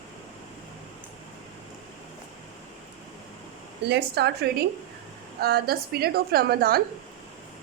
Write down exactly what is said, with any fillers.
Let's start reading. Uh, the spirit of Ramadan.